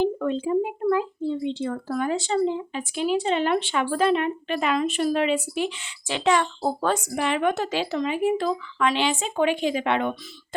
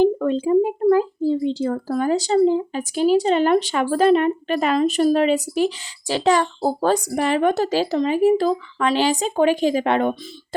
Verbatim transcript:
Welcome back to my new video. তোমাদের সামনে আজকে নিয়ে চলে এলাম সাবুদানার একটা দারুণ সুন্দর রেসিপি, যেটা উপোস বা ব্রততে তোমরা কিন্তু অনায়াসে করে খেতে পারো। তো